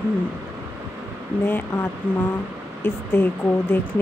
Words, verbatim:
मैं आत्मा इस देह को देखने